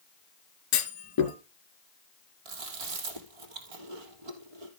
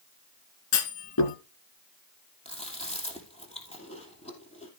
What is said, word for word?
(no speech)